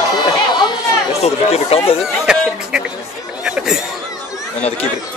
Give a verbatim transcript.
Dat is toch de verkeerde kant, hè? En naar de keeper.